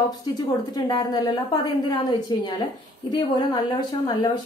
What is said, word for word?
Top stitch കൊടുത്തിട്ടുണ്ടായിരുന്നല്ലോ. അപ്പൊ അതെന്തിനാന്ന് വെച്ച് കഴിഞ്ഞാല് ഇതേപോലെ നല്ല വശവും നല്ല വശവും